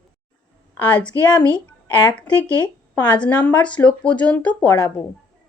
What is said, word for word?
আজকে আমি এক থেকে পাঁচ নাম্বার শ্লোক পর্যন্ত পড়াবো।